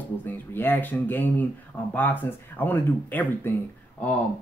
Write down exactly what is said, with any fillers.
things, reaction, gaming, unboxings. I want to do everything. Um,